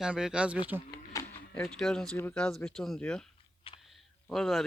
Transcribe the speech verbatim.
Yani böyle gaz beton. Evet, gördüğünüz gibi gaz beton diyor. Oralar